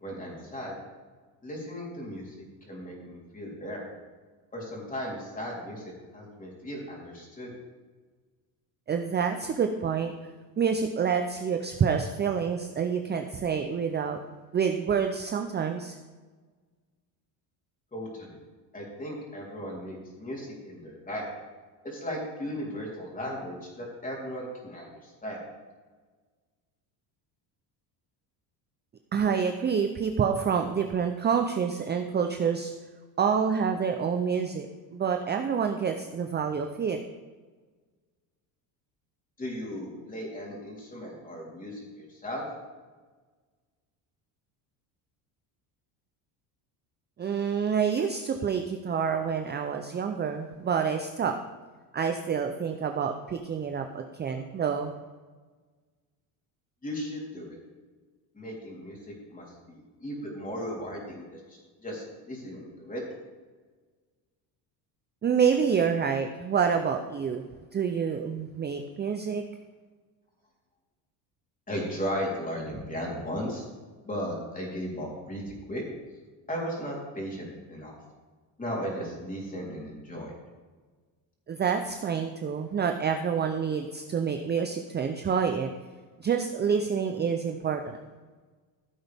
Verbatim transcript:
When I'm sad, listening to music can make me feel better, or sometimes sad music helps me feel understood. That's a good point. Music lets you express feelings uh, you can't say without with words sometimes. Totally. I think everyone needs music in their life. It's like universal language that everyone can understand. I agree, people from different countries and cultures all have their own music, but everyone gets the value of it. Do you play any instrument or music yourself? Mm, I used to play guitar when I was younger, but I stopped. I still think about picking it up again, though. You should do it. Making music must be even more rewarding than j- just listening to it. Maybe you're right. What about you? Do you make music? I tried learning piano once, but I gave up pretty quick. I was not patient enough. Now I just listen and enjoy. That's fine too. Not everyone needs to make music to enjoy it. Just listening is important.